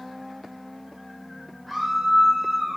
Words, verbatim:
(no speech)